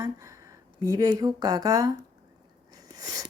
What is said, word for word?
미백 효과가